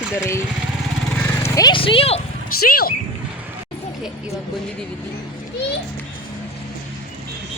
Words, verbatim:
ಇದ್ದಾರೆ. ಏ ಶ್ರೀಯು ಶ್ರೀಯು ಓಕೆ ಇವಾಗ ಬಂದಿದ್ದೀವಿ.